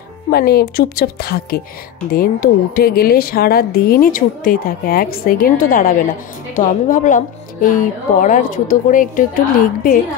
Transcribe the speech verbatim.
মানে চুপচাপ থাকে। দেন তো উঠে গেলে সারা দিনই ছুটতেই থাকে, এক সেকেন্ড তো দাঁড়াবে না। তো আমি ভাবলাম এই পড়ার ছুতো করে একটু একটু লিখবে,